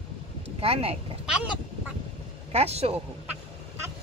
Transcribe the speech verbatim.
Caneca. Caneca. Cachorro.